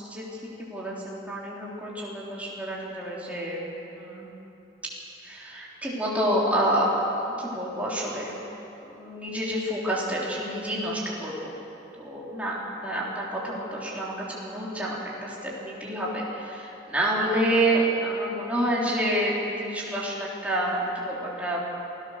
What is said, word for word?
যে ঠিকই বলেছেন। কারণ এভাবে করে চললে তো আসলে দেখা যাবে যে উম ঠিকমতো আ কি বলবো আসলে উম নিজের যে ফোকাসটা এটা আসলে নিজেই নষ্ট করব। তো না, আ আপনার কথা মতো আসলে আমার কাছে মনে হচ্ছে আমাকে একটা স্টেপ নিতেই হবে। না হলে আমার মনে হয় যে জিনিসগুলো আসলে একটা মানে কি বলবো একটা